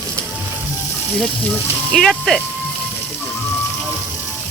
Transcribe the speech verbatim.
ഇഴത്ത്